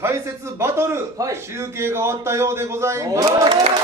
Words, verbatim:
解説バトル、はい、集計が終わったようでございます。